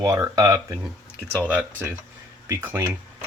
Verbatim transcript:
water up and gets all that to be clean.